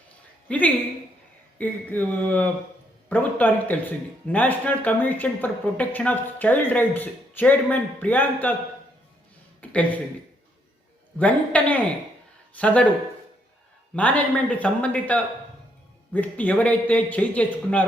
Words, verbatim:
ఇది ప్రభుత్వానికి తెలిసింది. National commission for protection of child rights chairman ప్రియాంకకి తెలిసింది. వెంటనే సదరు మేనేజ్మెంట్ సంబంధిత వ్యక్తి ఎవరైతే చేయి చేసుకున్నారో